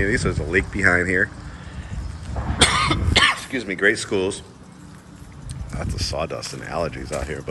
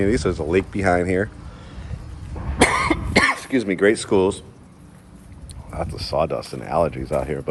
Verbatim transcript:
There's a lake behind here. Excuse me, great schools. Lots of sawdust and allergies out here, but